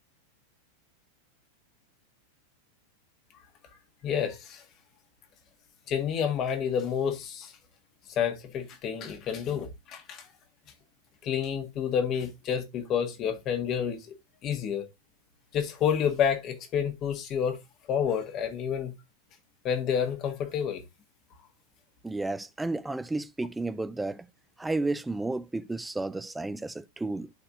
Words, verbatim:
Yes, changing your mind is the most scientific thing you can do. Clinging to the myth just because your failure is easier. Just hold your back, explain, push you forward, and even when they're uncomfortable. Yes, and honestly speaking about that, I wish more people saw the science as a tool,